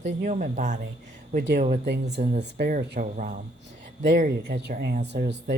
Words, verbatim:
the human body. We deal with things in the spiritual realm. There you get your answers. There